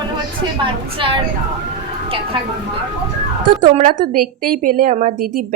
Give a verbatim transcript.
তো তোমরা তো দেখতেই পেলে আমার দিদি